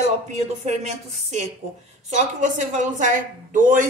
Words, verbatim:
envelopia do fermento seco. Só que você vai usar dois